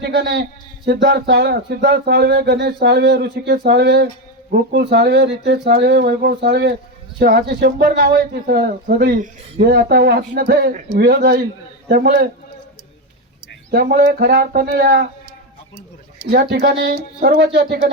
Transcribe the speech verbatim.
ठिकाणी सिद्धार्थ साळ सिद्धार्थ साळवे, गणेश साळवे, ऋषिकेश साळवे, गोकुळ साळवे, रितेश साळवे, वैभव साळवे असे शंभर नाव आहेत ती सगळी. हे आता वाचण्यात वेळ जाईल. त्यामुळे त्यामुळे खऱ्या अर्थाने या या ठिकाणी सर्वच या ठिकाणी